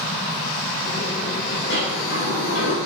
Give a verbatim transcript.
(no speech)